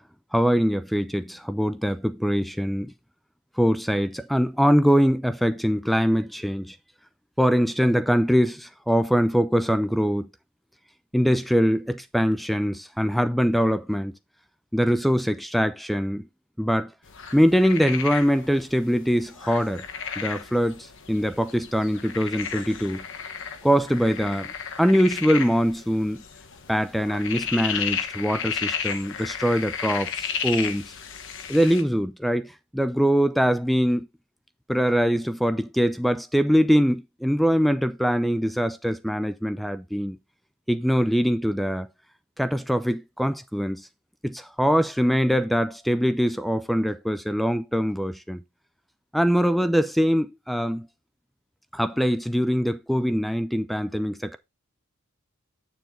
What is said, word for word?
avoiding effects. It's about the preparation, foresights, and ongoing effects in climate change. For instance, the countries often focus on growth, industrial expansions, and urban development, the resource extraction, but maintaining the environmental stability is harder. The floods in the Pakistan in two thousand twenty-two caused by the unusual monsoon pattern and mismanaged water system destroy the crops, homes, the livelihoods, right? The growth has been prioritized for decades, but stability in environmental planning, disasters management had been ignored, leading to the catastrophic consequence. It's harsh reminder that stability is often requires a long-term version, and moreover, the same um, applies during the COVID nineteen pandemics. The